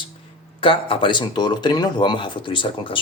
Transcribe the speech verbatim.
Acá aparecen todos los términos, lo vamos a factorizar con caso